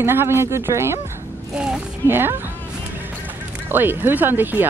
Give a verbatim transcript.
You're having a good dream? Yes. Yeah? Wait, who's under here?